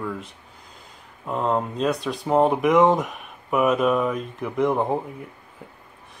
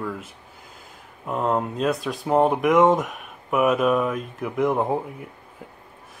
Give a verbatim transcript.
Um, yes, they're small to build, but uh, you could build a whole